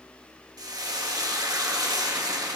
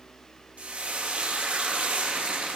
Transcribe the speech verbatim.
(no speech)